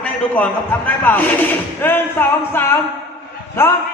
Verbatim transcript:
ให้ดูก่อนครับทำได้เปล่าหนึ่งสองสามน้อง